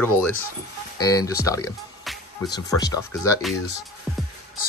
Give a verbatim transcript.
of all this and just start again with some fresh stuff, because that is